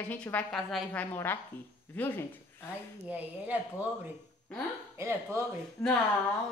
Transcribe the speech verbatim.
A gente vai casar e vai morar aqui, viu, gente? Ai, ai, ele é pobre. Hã? Ele é pobre? Não.